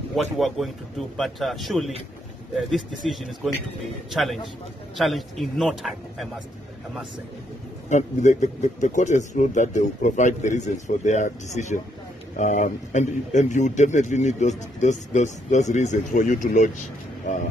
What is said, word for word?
what we were going to do, but uh, surely uh, this decision is going to be challenged, challenged in no time, I must, I must say. Um, the, the, the court has ruled that they will provide the reasons for their decision, um, and and you definitely need those those those, those reasons for you to lodge. Uh,